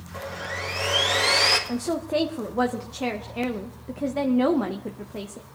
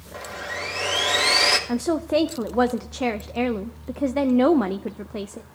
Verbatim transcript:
I'm so thankful it wasn't a cherished heirloom, because then no money could replace it.